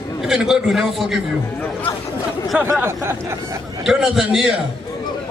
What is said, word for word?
Even God will never forgive you. Jonathan here